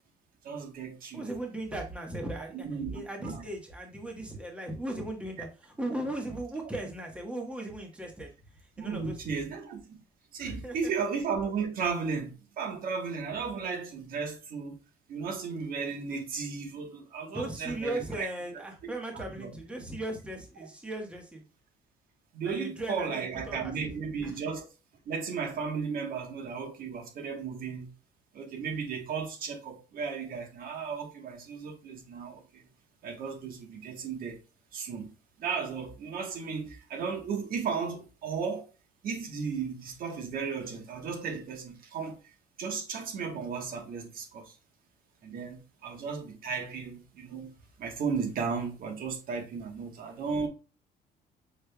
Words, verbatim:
Just get Who's killed. even doing that now? Sef, at, at this age and the way this uh, life, who's even doing that? Who, who, who, is, who, who cares now? Sef? Who, who is even interested in all of those Which is things? that. See, if you are, if I'm even traveling, if I'm traveling, I don't even like to dress too. You will not see me wearing native. I'll just Those dress very serious, fine. uh, ah, where am I traveling to? Those serious dress, is serious dressing, The and you only dress call and then you I, put I on can make massive. maybe is just letting my family members know that okay, we have started moving. Okay, maybe they call to check up. Where are you guys now? Ah, okay, we're in so so place now. Okay, by God's grace, we'll be getting there soon. That's all. You not see me. I don't. If if I want, or if the, the stuff is very urgent, I'll just tell the person, come, just chat me up on WhatsApp. Let's discuss, and then I'll just be typing. You know, my phone is down. We're just typing a note. I don't.